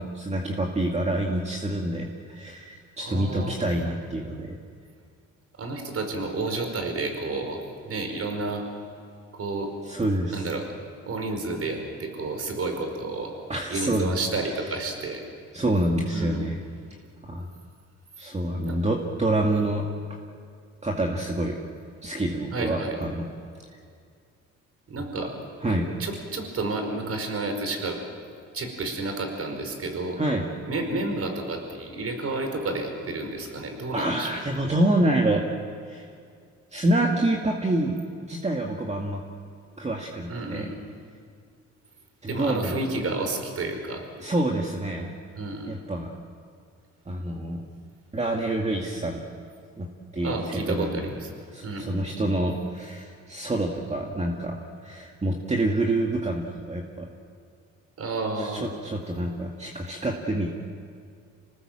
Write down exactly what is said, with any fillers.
スナキパピーが来日するんで、ちょっと見ときたいなっていうので。あの人たちも大所帯でこうね、いろんなこう、そうです、なんだろう、大人数でやってこうすごいことを演奏したりとかして。そうなんですよね。あ、そう、あの ド, ドラムの方がすごい好きで、僕は。はいはい、あのなんか、はい、ちょ, ちょっと、ま、昔のやつしかチェックしてなかったんですけど、はい、メ, メンバーとかって入れ替わりとかでやってるんですかね。どうなんでしょう。でもどうなんやろ。スナーキーパピー自体は僕はあんま詳しくなくて、うん、でもあの雰囲気がお好きというか。そうですね、うん、やっぱあのラーネル・ルイスさんっていう、あ、聞いたことあります、うん、その人のソロとかなんか持ってるグルーヴ感とかがやっぱあちょ, ちょっとなんか光ってみる